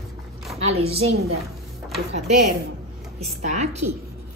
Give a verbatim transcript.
A legenda do caderno está aqui.